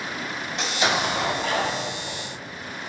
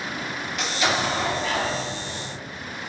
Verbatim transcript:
(no speech)